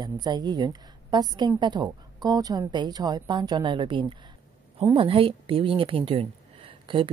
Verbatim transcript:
仁濟醫院 Busking Battle 歌唱比賽頒獎禮裏邊，孔文希表演嘅片段。佢